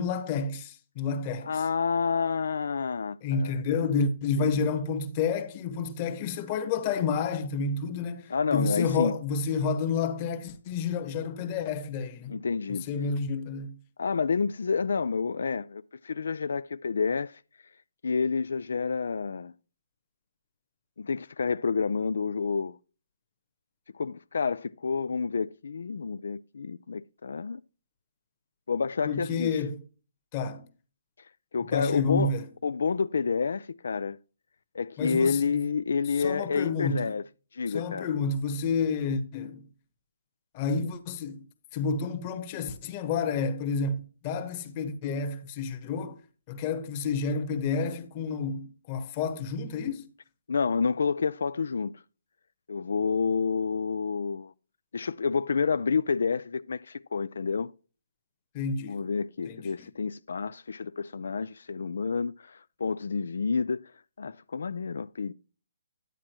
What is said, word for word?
no LaTeX, no LaTeX. Ah, tá. Entendeu? Daí Ele vai gerar um ponto tech, e o ponto tech você pode botar a imagem também, tudo, né? Ah, Daí não, você, aí ro sim. você roda no LaTeX e gera, gera o P D F daí, né? Entendi. Você mesmo gera o P D F. Ah, mas daí não precisa. Não, meu, é, eu prefiro já gerar aqui o P D F, que ele já gera. Não tem que ficar reprogramando o. o- Ficou, cara, ficou. Vamos ver aqui, vamos ver aqui, como é que tá. Vou baixar aqui assim. Porque, tá, Que eu quero, baixa o aí, vamos bom, ver. o bom do P D F, cara, é que Mas você, ele, ele só uma é, é hiper pergunta, leve. Diga, só uma cara. pergunta. Você, aí você, você botou um prompt assim agora, é, por exemplo, dado esse P D F que você gerou, eu quero que você gere um P D F com, o- com a foto junto, é isso? Não, eu não coloquei a foto junto. Eu vou. Deixa eu, eu vou primeiro abrir o P D F e ver como é que ficou, entendeu? Vamos Entendi, ver aqui, ver se entendi. tem espaço, ficha do personagem, ser humano, pontos de vida. Ah, ficou maneiro, ó.